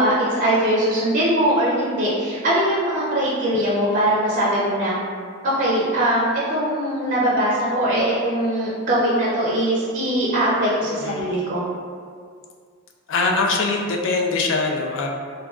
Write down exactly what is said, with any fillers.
Ah, it's either susundin mo or hindi. Ano yung mga criteria mo para masabi mo na, "Okey, um, itong nababasa ko or itong gawin na 'to is i-a-apply ko sa sarili Mm. ko." Ah, actually depende siya 'no, ah